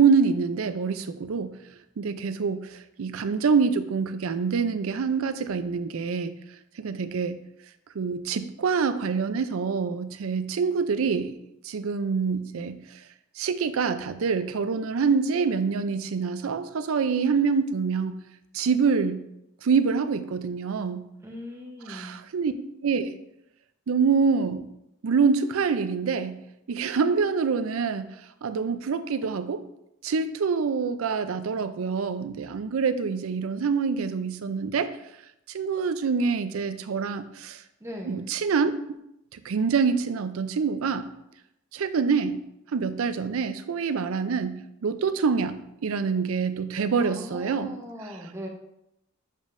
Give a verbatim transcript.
는 있는데 머릿속으로. 근데 계속 이 감정이 조금 그게 안 되는 게 한 가지가 있는 게, 제가 되게 그 집과 관련해서 제 친구들이 지금 이제 시기가 다들 결혼을 한 지 몇 년이 지나서 서서히 한 명, 두 명 집을 구입을 하고 있거든요. 음. 아 근데 이게 너무, 물론 축하할 일인데 이게 한편으로는 아 너무 부럽기도 하고 질투가 나더라고요. 근데 안 그래도 이제 이런 상황이 계속 있었는데, 친구 중에 이제 저랑 뭐 네. 친한, 굉장히 친한 어떤 친구가 최근에 한 몇 달 전에 소위 말하는 로또 청약이라는 게 또 돼 버렸어요. 아 네.